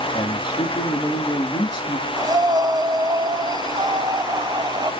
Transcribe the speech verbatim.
And speaking of Indian beach,